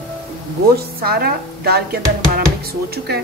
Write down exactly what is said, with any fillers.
गोश्त सारा दाल के अंदर हमारा मिक्स हो चुका है।